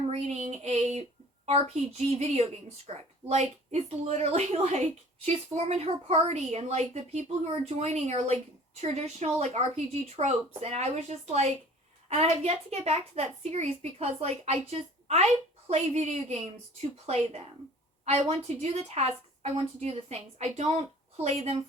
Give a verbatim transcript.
I'm reading a R P G video game script. Like, it's literally like, she's forming her party, and like, the people who are joining are like traditional like R P G tropes, and I was just like, and I have yet to get back to that series because like, I just, I play video games to play them. I want to do the tasks, I want to do the things. I don't play them